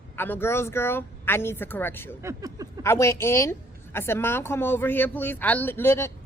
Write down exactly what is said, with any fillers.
I'm a girl's girl. I need to correct you. I went in. I said, Mom, come over here, please. I lit it.